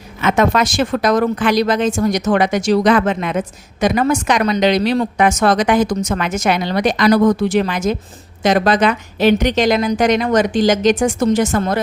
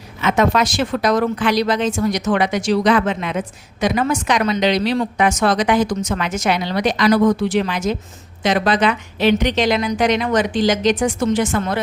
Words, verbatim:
आता पाचशे फुटावरून खाली बघायचं म्हणजे थोडा तर जीव घाबरणारच। तर नमस्कार मंडळी, मी मुक्ता, स्वागत आहे तुमचं माझ्या चॅनलमध्ये अनुभव तुझे माझे। तर बघा, एंट्री केल्यानंतर आहे ना वरती लगेचच तुमच्या समोर